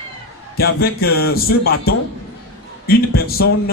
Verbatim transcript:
qu'avec euh, ce bâton, une personne